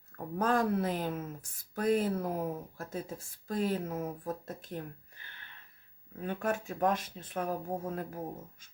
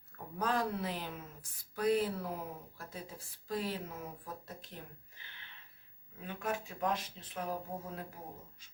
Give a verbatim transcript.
обманним, в спину, ходити в спину, от таким. Ну, карті башні, слава Богу, не було.